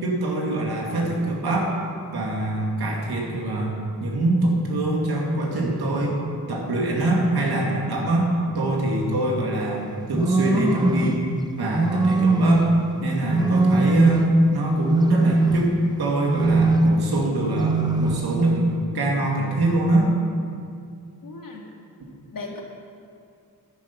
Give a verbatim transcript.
giúp tôi, gọi là, phát triển cơ bắp và cải thiện, ờ, những tổn thương trong quá trình tôi tập luyện á, hay là vận động á. Tôi thì tôi, gọi là, thường xuyên đi trong gym và tập thể dục á, nên là tôi thấy, ơ, nó cũng rất là giúp tôi, gọi là, bổ sung được, ờ, một số lượng calo cần thiết luôn á. Ừm, bạn